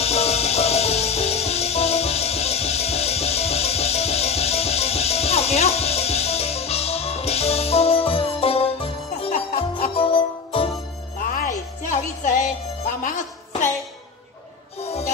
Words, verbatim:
Kéo. Lại, chào đi xe, bà má xe.